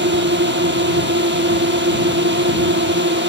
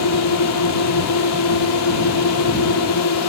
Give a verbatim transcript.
(no speech)